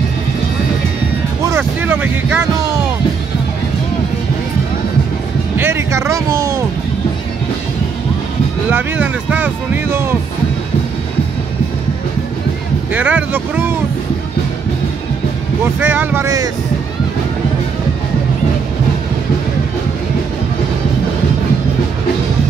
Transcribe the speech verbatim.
Puro estilo mexicano. Erika Romo. La vida en Estados Unidos. Gerardo Cruz. José Álvarez.